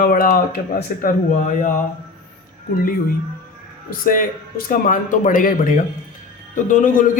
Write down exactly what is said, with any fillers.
बड़ा कैपेसिटर हुआ या कुंडली हुई, उससे उसका मान तो बढ़ेगा ही बढ़ेगा। तो दोनों गोलों की